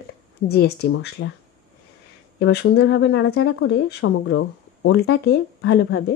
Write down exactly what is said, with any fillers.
GST মশলা। এবার সুন্দরভাবে নাড়াচাড়া করে সমগ্র ওলটাকে ভালোভাবে